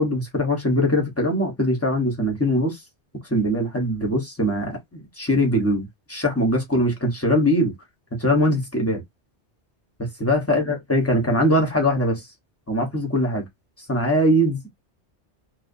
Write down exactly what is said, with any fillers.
كنت بس فاتح ورشه كبيره كده في التجمع، فضل يشتغل عنده سنتين ونص اقسم بالله، لحد بص ما شرب الشحم والجاز كله. مش كان شغال بايده، كان شغال مهندس استقبال. بس بقى فاهم، كان كان عنده هدف حاجه واحده بس، هو معاه فلوس وكل حاجه، بس انا عايز